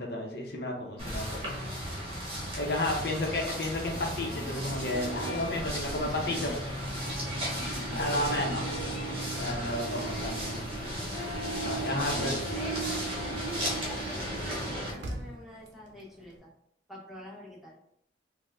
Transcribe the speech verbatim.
Sí, sí me la como, sí me la como. Es que, ajá, pienso que, pienso que es pastillo, entonces como que no pienso que me como pastillo. Nada más menos. No lo como, ajá, pero... Una de esas de chuletas, para probar a ver qué tal.